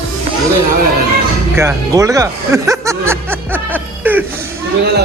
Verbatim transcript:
क्या गोल्ड का